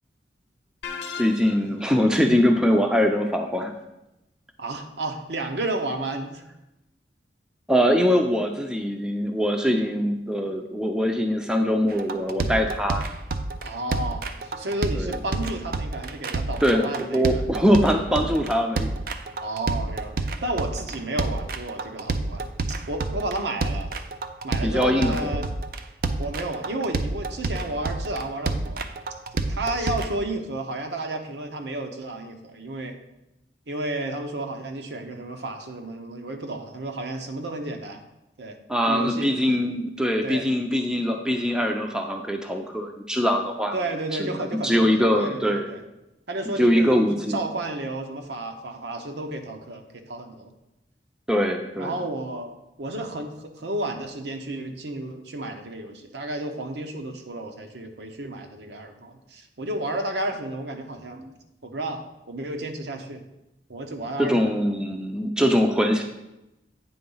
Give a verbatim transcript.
最近我最近跟朋友玩《艾尔登法环》，啊啊，两个人玩吗？呃，因为我自己已经我是已经呃我我已经三周目了，我我带他，哦，所以说你是对帮助他们一个，还是给他导对，文案的那个？我我帮帮助他们，哦，OK，但我自己没有玩过这个豪华，我我把它买了，买了比之后呢，较硬核。我没有，因为我我之前玩只狼玩的，他要说硬核，好像大家评论他没有只狼硬核，因为因为他们说好像你选一个什么法师什么什么东西，我也不懂，他说好像什么都很简单，对，这啊，那毕游戏，竟对，毕对。竟毕竟毕竟艾尔登法环可以逃课，你只狼的话，对对对，只就很就很只有一痛苦。个，对，对对对，他就说只有一个你比如说武器，什么召唤流、什么法法法师都可以逃课，可以逃很多。对对，然后我我是很很很晚的时间去进入去买的这个游戏，大概都黄金树都出了，我才去回去买的这个 Airpods。我就玩了大概二十分钟，我感觉好像我不知道，我没有坚持下去，我只玩了这二十分钟。种这种混